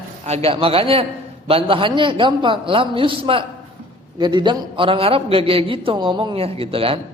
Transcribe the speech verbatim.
agak, makanya bantahannya gampang, lam yusma. Gak dideng, orang Arab gak kayak gitu ngomongnya gitu kan.